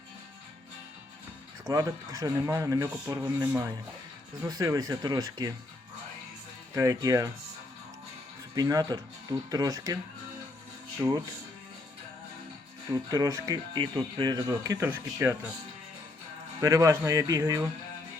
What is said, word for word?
Складок поки що немає, наміку порван немає. Зносилися трошки, так як я супінатор, тут трошки, тут, тут трошки і тут передок, і трошки п'ята. Переважно я бігаю